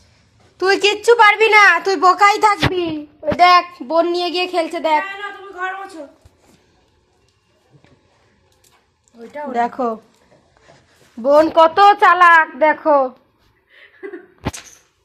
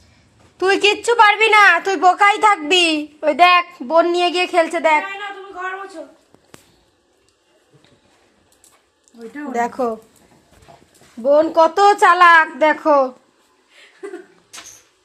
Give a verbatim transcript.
তুই কিচ্ছু পারবি না, তুই বোকাই থাকবি। ওই দেখ বোন নিয়ে গিয়ে খেলছে, দেখ দেখো বোন কত চালাক, দেখো